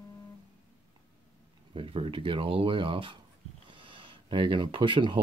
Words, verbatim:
Wait for it to get all the way off. Now you're going to push and hold.